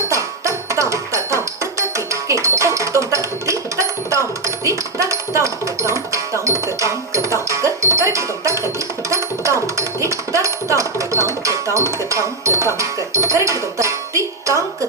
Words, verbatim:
Correct.